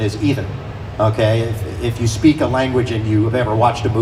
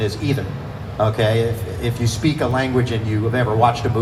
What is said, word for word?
is even. Okay, if, if you speak a language and you have ever watched a movie